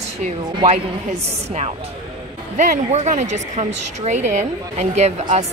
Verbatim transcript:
to widen his snout. Then we're gonna just come straight in and give us